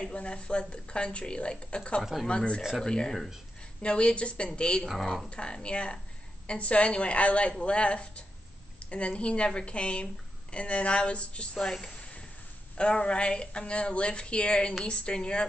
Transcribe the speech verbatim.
when I fled the country, like, a couple months earlier. I thought you were married seven years. No, we had just been dating oh. a long time, yeah. And so, anyway, I, like, left, and then he never came, and then I was just like, all right, I'm going to live here in Eastern Europe